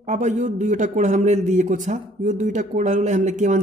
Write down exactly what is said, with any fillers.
अब यो दुईवटा कोडहरुले दिएको छ। यो दुईवटा कोडहरुलाई हामीले के भन्छ